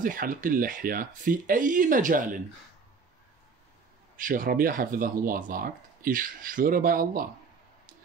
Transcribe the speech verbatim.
حلق اللحية في أي مجال. Sheikh Rabia hafidhahullah sagt, ich schwöre bei Allah,